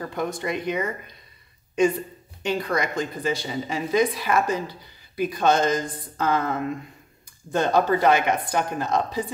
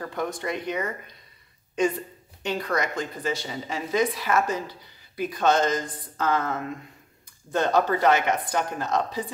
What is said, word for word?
post right here is incorrectly positioned. And this happened because um, the upper die got stuck in the up position.